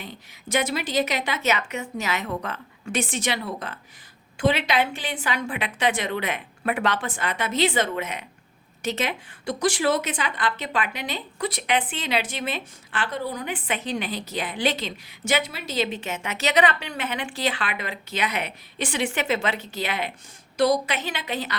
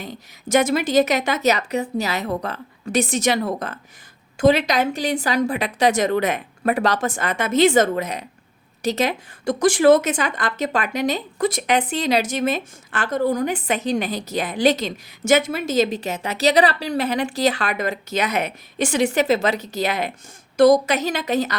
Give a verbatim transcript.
Judgement ये कहता कि आपके साथ न्याय होगा, डिसीजन होगा। थोड़े टाइम के लिए इंसान भटकता ज़रूर है बट वापस आता भी ज़रूर है, ठीक है। तो कुछ लोगों के साथ आपके पार्टनर ने कुछ ऐसी एनर्जी में आकर उन्होंने सही नहीं किया है, लेकिन जजमेंट ये भी कहता है कि अगर आपने मेहनत की, हार्ड वर्क किया है, इस रिश्ते पे वर्क किया है, तो कहीं ना कहीं